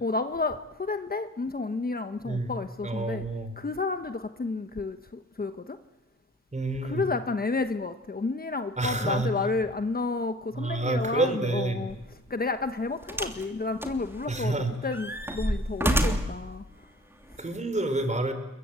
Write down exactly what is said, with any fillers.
어, 나보다 후배인데 엄청 언니랑 엄청 오빠가 음, 있었는데 어, 그 사람들도 같은 그 조, 조였거든? 그래서 음, 약간 애매해진 것 같아. 언니랑 오빠도 나한테 말을 안 넣고 아, 선배님이라고 하는데, 어, 어. 그렇네. 그러니까 내가 약간 잘못한 거지. 근데 난 그런 걸 몰랐어. 그때는 너무 이제 더 어리니까. 그분들은 왜 말을